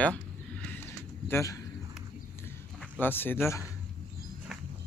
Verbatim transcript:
इधर प्लस इधर